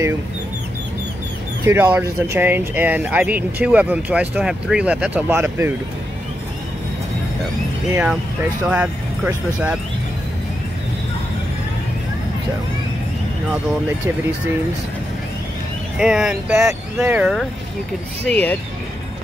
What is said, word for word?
two dollars and some change, and I've eaten two of them, so I still have three left. That's a lot of food. So, you know, they still have Christmas up. So, and all the little nativity scenes. And back there, you can see it.